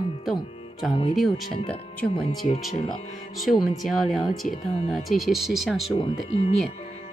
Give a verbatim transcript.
动转为六成的，就能觉知了。所以我们只要了解到呢，这些事项是我们的意念